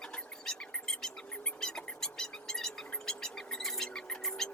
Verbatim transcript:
(no speech)